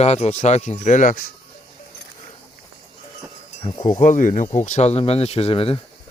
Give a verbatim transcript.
Rahat ol, sakin, relax. Koku alıyor. Ne kokusu aldığını ben de çözemedim.